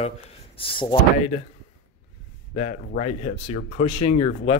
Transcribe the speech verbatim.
Slide that right hip. So you're pushing your left